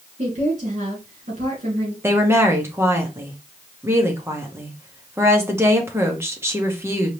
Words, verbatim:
He appeared to have, apart from her... They were married quietly, really quietly, for as the day approached, she refused